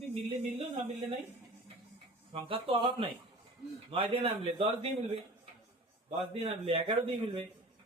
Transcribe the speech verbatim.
মিললে মিললো, না মিললে নাই। সংখ্যার তো অভাব নাই। নয় দিন মিললে দশ দিন মিলবে, দশ দিন মিললে এগারো দিন মিলবে,